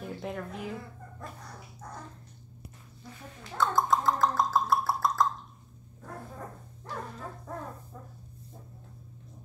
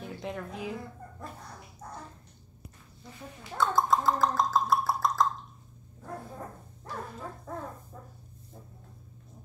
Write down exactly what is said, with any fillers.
Get a better view.